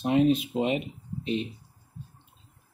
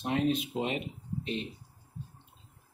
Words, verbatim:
sin square a.